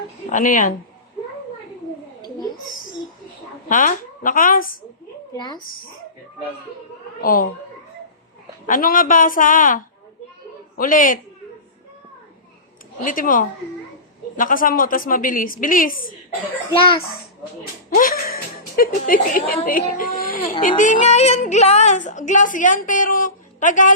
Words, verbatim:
Ano yan? Plus. Ha? Lakas? Plus. Oh. Ano nga basa? Ulit. Ulitin mo. Lakasan mo, tas mabilis. Bilis. Glass. hindi, hindi. Hindi nga yan glass. Glass yan, pero Tagalog.